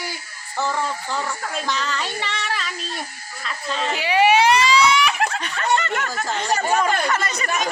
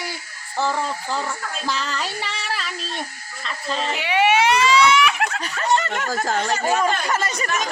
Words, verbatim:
sorok-sorok main narani. Hehehe.